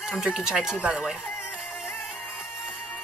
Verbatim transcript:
I'm drinking chai tea, by the way.